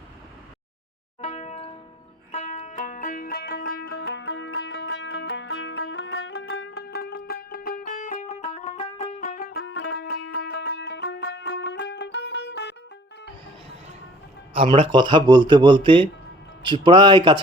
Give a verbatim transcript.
আমরা কথা বলতে বলতে প্রায় কাছে